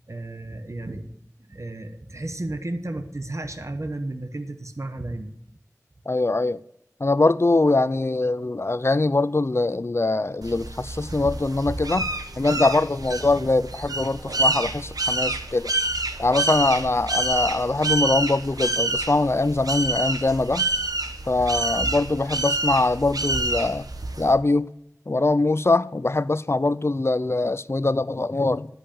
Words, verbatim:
آآ يعني آآ تحس إنّك أنت ما بتزهقش أبدًا من إنّك أنت تسمعها دايمًا. ايوه ايوه. انا برضو يعني الاغاني برضو اللي, اللي اللي بتحسسني برضو ان انا كده، نرجع برضو الموضوع اللي بحب برضو اسمعها، بحس بحماس كده. يعني مثلا انا انا انا بحب مروان بابلو جدا، بسمعه من ايام زمان، من ايام جاما ده. فبرضو بحب اسمع برضو ل- لابيو، ومروان موسى. وبحب اسمع برضو ال- ال- اسمه ايه ده، ده ابو الانوار.